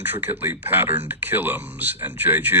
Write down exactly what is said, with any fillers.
intricately patterned kilums and J J